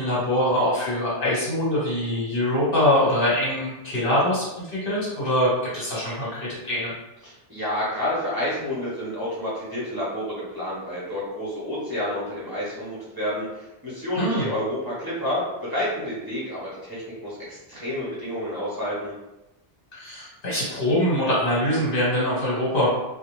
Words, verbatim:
Labore auch für Eismonde wie Europa oder Enceladus entwickelt oder gibt es da schon konkrete Pläne? Ja, gerade für Eismonde sind automatisierte Labore geplant, weil dort große Ozeane unter dem Eis vermutet werden. Missionen wie Hm, Europa Clipper bereiten den Weg, aber die Technik muss extreme Bedingungen aushalten. welche Proben oder Analysen werden denn auf Europa